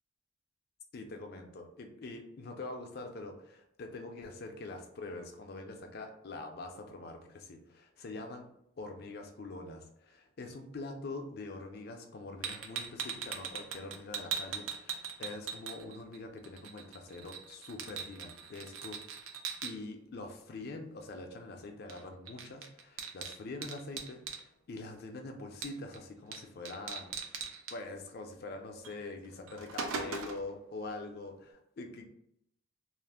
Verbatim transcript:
Sí, te comento. Y, y no te va a gustar, pero te tengo que hacer que las pruebes. Cuando vengas acá, la vas a probar, porque sí. Se llaman hormigas culonas. Es un plato de hormigas, como hormigas muy específicas, no cualquier hormiga de la calle. Es como una hormiga que tiene como el trasero súper gigantesco. Y lo fríen, o sea, le echan el aceite, agarran muchas, las fríen en aceite y las venden en bolsitas, así como si fueran pues como si fuera, no sé, guisantes de caramelo o algo. eh, que